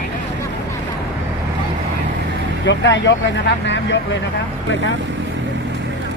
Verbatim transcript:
ยกได้ยกเลยนะครับน้ำยกเลยนะครับเลยครับ